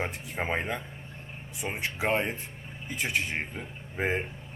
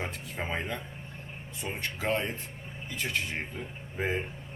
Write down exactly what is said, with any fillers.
Açık yıkamayla sonuç gayet iç açıcıydı ve